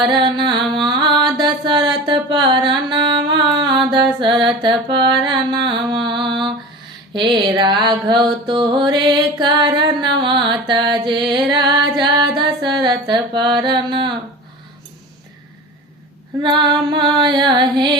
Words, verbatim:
परनामा दशरथ परनामा दशरथ परनामा हे राघव तोरे करनवा तजे राजा दशरथ परनामा रामाय हे